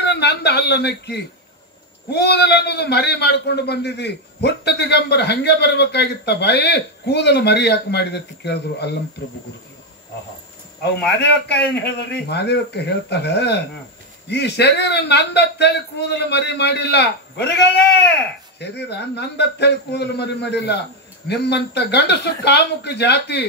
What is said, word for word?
ನಂದ ಅಲ್ಲ ನಕ್ಕಿ ಕೂದಲನ್ನೋದು ಮರಿ ಮಾಡ್ಕೊಂಡು ಬಂದಿದಿ ಹುಟ್ಟ ದಿಗಂಬರ ಹಂಗೆ ಬರ್ಬೇಕಾಗಿತ್ತ ಬಾಯಿ ಕೂದಲು ಮರಿ ಯಾಕೆ ಮಾಡಿದೆ ಅಂತ ಕೇಳಿದ್ರು ಅಲ್ಲಂ ಪ್ರಭು ಗುರುಗಳು. ಅವು ಮಾದೇವಕ್ಕ ಏನ್ ಹೇಳಿದ್ರಿ? ಮಾದೇವಕ್ಕ ಹೇಳ್ತಾಳ ಈ ಶರೀರ ನಂದತ್ತೇಳಿ ಕೂದಲು ಮರಿ ಮಾಡಿಲ್ಲ ಗುರುಗಳೇ, ಶರೀರ ನಂದತ್ತೇಳಿ ಕೂದಲು ಮರಿ ಮಾಡಿಲ್ಲ. ನಿಮ್ಮಂತ ಗಂಡಸು ಕಾಮುಕ ಜಾತಿ